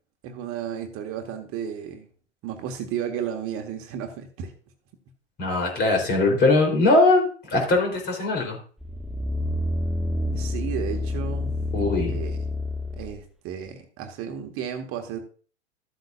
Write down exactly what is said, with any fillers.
Es una historia bastante más positiva que la mía, sinceramente. No, claro, señor, pero no, actualmente estás en algo. Sí, de hecho, Uy, eh, este, hace un tiempo, hace